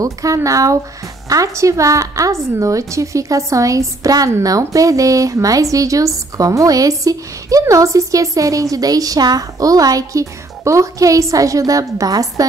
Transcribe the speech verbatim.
o canal, ativar as notificações para não perder mais vídeos como esse e não se esquecerem de deixar o like, porque isso ajuda bastante.